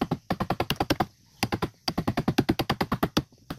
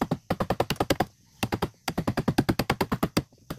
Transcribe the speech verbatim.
(no speech)